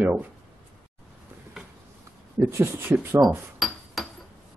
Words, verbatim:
it just chips off.